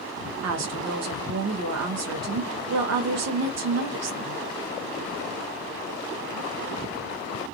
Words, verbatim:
As to those of whom you are uncertain, will others submit to notice them?